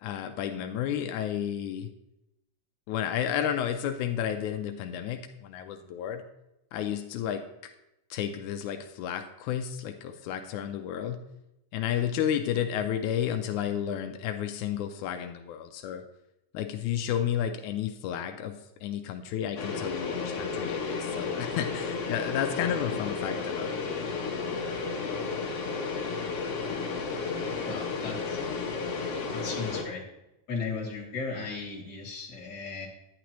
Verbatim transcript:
uh, by memory. I when I I don't know. It's a thing that I did in the pandemic when I was bored. I used to like take this like flag quiz, like of flags around the world, and I literally did it every day until I learned every single flag in the world. So like if you show me like any flag of any country, I can tell you which country it is. So that, that's kind of a fun fact about it. Well, that, that sounds great. When I was younger, I just uh,